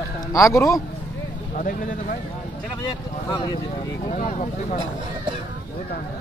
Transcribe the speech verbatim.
हाँ गुरु आधा किलो दे दो भाई। चलो भैया हाँ भैया